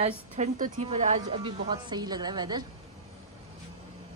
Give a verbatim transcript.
आज ठंड तो थी पर आज अभी बहुत सही लग रहा है वेदर।